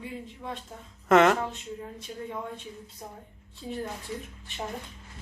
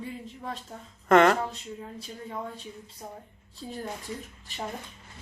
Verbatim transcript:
Birinci başta He. çalışıyor yani içerideki havayı çeviriyor, pis havayı. İkinci de atıyor dışarı.